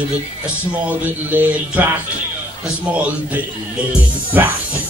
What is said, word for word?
A small bit laid back, a small bit laid back.